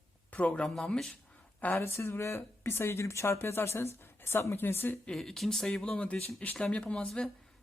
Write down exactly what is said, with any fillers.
programlanmış. Eğer siz buraya bir sayı girip çarpı yazarsanız hesap makinesi e, ikinci sayıyı bulamadığı için işlem yapamaz ve